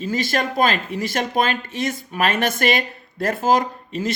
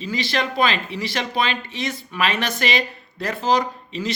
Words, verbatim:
initial point initial point is minus a, therefore initial